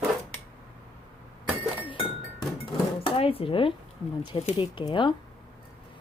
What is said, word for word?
사이즈를 한번 재드릴게요.